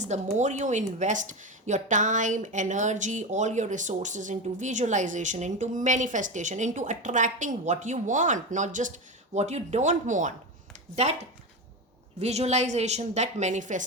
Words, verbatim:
the more you invest your time, energy, all your resources into visualization, into manifestation, into attracting what you want, not just what you don't want, that visualization, that manifestation